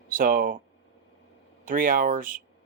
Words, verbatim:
So three hours